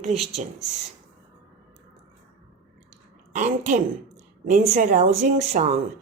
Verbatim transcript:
Christians. Anthem means a rousing song